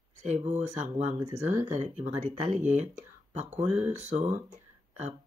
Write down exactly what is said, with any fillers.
sebu sangwang gitu so, yung mga detalye, pakul so, uh,